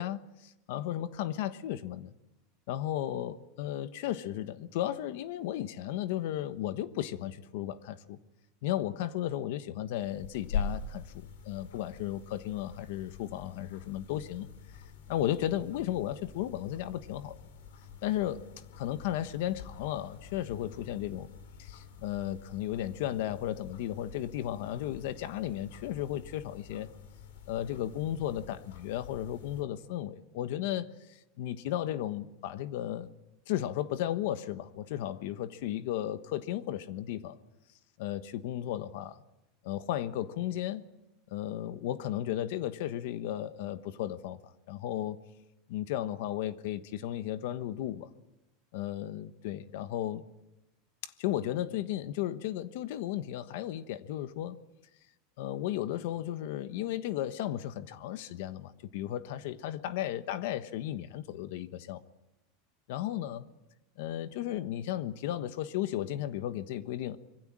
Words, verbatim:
好像说什么看不下去什么的。然后，呃，确实是这样，主要是因为我以前呢，就是我就不喜欢去图书馆看书。你看我看书的时候，我就喜欢在自己家看书，呃，不管是客厅啊，还是书房，还是什么都行。但我就觉得，为什么我要去图书馆？我在家不挺好的？但是可能看来时间长了，确实会出现这种，呃，可能有点倦怠或者怎么地的，或者这个地方好像就在家里面确实会缺少一些，呃，这个工作的感觉，或者说工作的氛围。我觉得你提到这种把这个至少说不在卧室吧，我至少比如说去一个客厅或者什么地方。呃，去工作的话，呃，换一个空间，呃，我可能觉得这个确实是一个呃不错的方法。然后，嗯，这样的话我也可以提升一些专注度吧。呃，对，然后，其实我觉得最近就是这个就这个问题啊，还有一点就是说，呃，我有的时候就是因为这个项目是很长时间的嘛，就比如说它是它是大概大概是一年左右的一个项目，然后呢，呃，就是你像你提到的说休息，我今天比如说给自己规定。